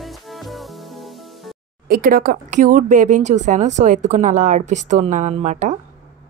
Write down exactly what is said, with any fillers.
ఇక్కడ ఒక క్యూట్ బేబీని చూశాను, సో ఎత్తుకుని అలా ఆడిపిస్తూ ఉన్నాను అనమాట.